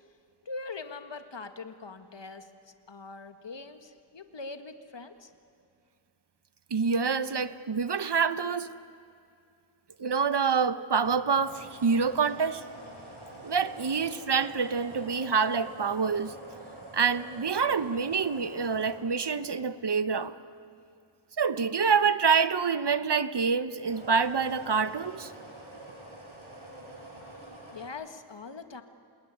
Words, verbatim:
Do you remember cartoon contests or games you played with friends? Yes, like we would have those, you know, the Powerpuff Hero contest where each friend pretend to be have like powers, and we had a mini mi- uh, like missions in the playground. So, did you ever try to invent like games inspired by the cartoons? Yes, all the time.